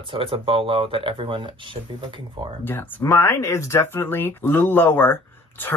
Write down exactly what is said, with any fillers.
So it's a bolo that everyone should be looking for. Yes. Mine is definitely a little lower.